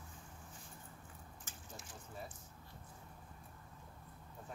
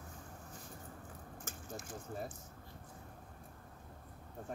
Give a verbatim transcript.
That was less.